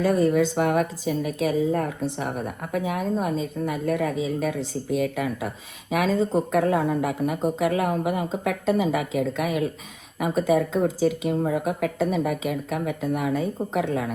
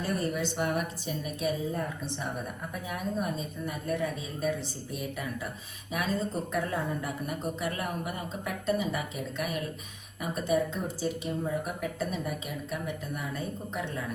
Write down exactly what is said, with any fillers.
Hello weavers, വാവ കിച്ചണിലേക്ക് എല്ലാവർക്കും സ്വാഗതം. അപ്പോൾ ഞാനിന്ന് വന്നിട്ട് നല്ലൊരു അവിയലിൻ്റെ റെസിപ്പി ആയിട്ടാണ് കേട്ടോ. ഞാനിത് കുക്കറിലാണ് ഉണ്ടാക്കുന്നത്. കുക്കറിലാവുമ്പോൾ നമുക്ക് പെട്ടെന്ന് ഉണ്ടാക്കിയെടുക്കാം. നമുക്ക് തിരക്ക് പിടിച്ചിരിക്കുമ്പോഴൊക്കെ പെട്ടെന്ന് ഉണ്ടാക്കിയെടുക്കാൻ പറ്റുന്നതാണ് ഈ കുക്കറിലാണ്.